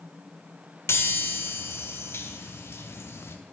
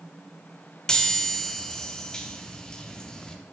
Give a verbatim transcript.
(no speech)